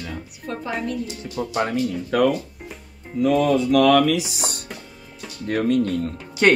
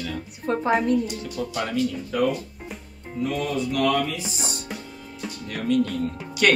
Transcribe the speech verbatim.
Se for para menino. Se for para menino. Então, nos nomes, deu menino. Kate.